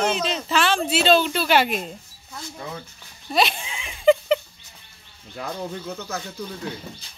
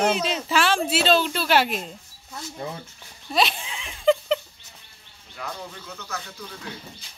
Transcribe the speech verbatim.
থাম জিরো উঠুক আগে যার অভিজ্ঞতা তাকে তুলে দে